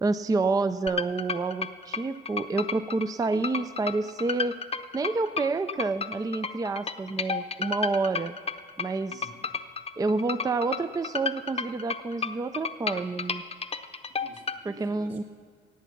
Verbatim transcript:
ansiosa ou algo do tipo, eu procuro sair, espairecer, nem que eu perca ali, entre aspas, né, uma hora, mas eu vou voltar outra pessoa e vou conseguir lidar com isso de outra forma, porque não...